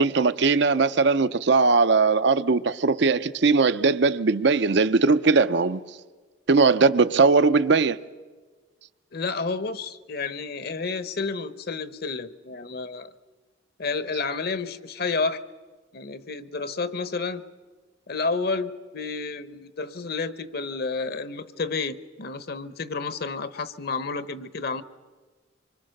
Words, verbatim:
انتوا ماكينه مثلا وتطلعوا على الارض وتحفروا فيها، اكيد في معدات بتبين زي البترول كده، ما هو في معدات بتصور وبتبين. لا هو بص يعني هي سلم وتسلم سلم، يعني ما العمليه مش مش حاجه واحده. يعني في الدراسات مثلا الاول بالدراسات اللي هي بتبقى المكتبيه، يعني مثلا بتقرا مثلا ابحاث معموله قبل كده عن